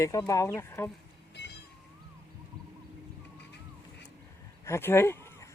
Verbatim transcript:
ก็เบานะครับหาเฉย